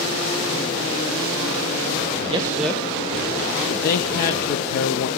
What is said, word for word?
Yes, sir. They had prepared one.